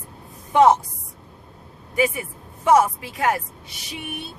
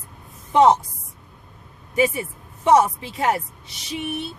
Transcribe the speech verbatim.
false. This is false because she